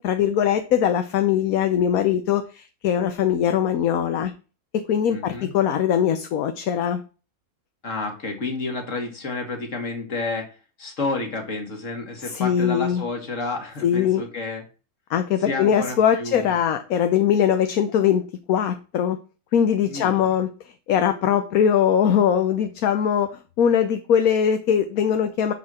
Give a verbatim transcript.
tra virgolette, dalla famiglia di mio marito, che è una famiglia romagnola, e quindi in Mh-mh. particolare da mia suocera. Ah, okay, quindi una tradizione praticamente storica penso, se se parte dalla Sì, suocera penso sì, che anche sia perché mia ancora più suocera era del millenovecentoventiquattro, quindi mh. diciamo era proprio diciamo una di quelle che vengono chiama